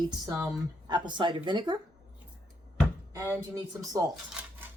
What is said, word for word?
You need some apple cider vinegar, and you need some salt.